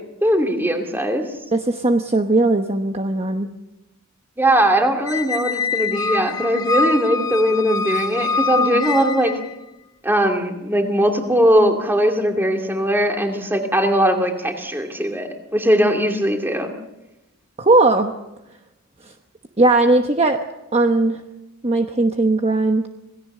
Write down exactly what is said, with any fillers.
They're medium size. This is some surrealism going on. Yeah, I don't really know what it's gonna be yet, but I really like the way that I'm doing it because I'm doing a lot of like um like multiple colors that are very similar and just like adding a lot of like texture to it, which I don't usually do. Cool. Yeah, I need to get on my painting grind.